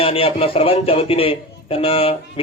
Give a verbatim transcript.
आणि आपल्या सर्वांच्या वतीने त्यांना